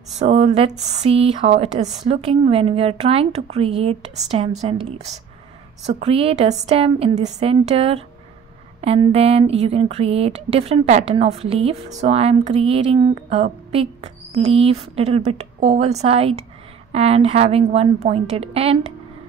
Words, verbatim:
So let's see how it is looking when we are trying to create stems and leaves. So create a stem in the center, and then you can create different pattern of leaf. So I am creating a big leaf, little bit oval side and having one pointed end.